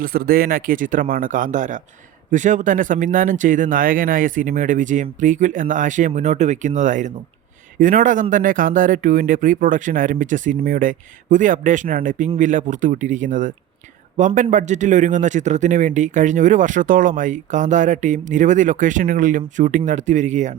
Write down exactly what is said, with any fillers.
ശ്രദ്ധേയനാക്കിയ ചിത്രമാണ് കാന്താര. ഋഷഭ് തന്നെ സംവിധാനം ചെയ്ത് നായകനായ സിനിമയുടെ വിജയം പ്രീക്വൽ എന്ന ആശയം മുന്നോട്ട് വയ്ക്കുന്നതായിരുന്നു. ഇതിനോടകം തന്നെ കാന്താര ടുവിൻ്റെ പ്രീ പ്രൊഡക്ഷൻ ആരംഭിച്ച സിനിമയുടെ പുതിയ അപ്ഡേഷനാണ് പിങ്ക് വില്ല പുറത്തുവിട്ടിരിക്കുന്നത്. വമ്പൻ ബഡ്ജറ്റിൽ ഒരുങ്ങുന്ന ചിത്രത്തിന് വേണ്ടി കഴിഞ്ഞ ഒരു വർഷത്തോളമായി കാന്താര ടീം നിരവധി ലൊക്കേഷനുകളിലും ഷൂട്ടിംഗ് നടത്തി വരികയാണ്.